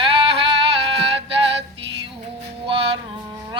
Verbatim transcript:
شهادة هو الرحمن